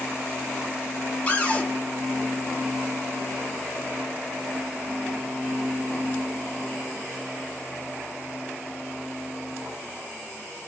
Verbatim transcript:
(no speech)